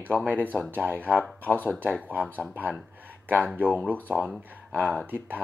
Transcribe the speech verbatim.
ก็ไม่ได้สนใจครับเขาสนใจความสัมพันธ์การโยงลูกศรทิศทาง